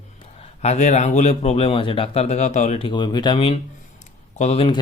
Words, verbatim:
হাতের আঙ্গুলে প্রবলেম আছে, ডাক্তার দেখাও তাহলে ঠিক হবে। ভিটামিন কতদিন